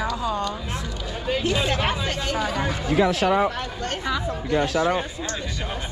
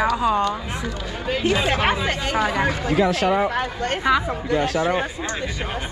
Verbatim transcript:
Hall. He said, I said eight. You got a shout out? Huh? You got a shout out?